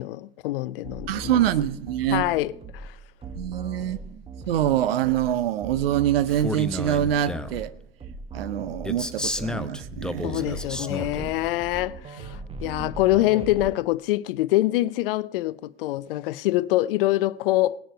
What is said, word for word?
の好んで飲んであ、そうます。なんですね。はい。ね、そう、あの、お雑煮が全然違う forty-nine なっ down. て、あの、思っ Its たことがありま snout すね。そう doubles で as す a よ snorkel. ね。いやー、この辺ってなんかこう地域で全然違うっていうことをなんか知るといろいろこう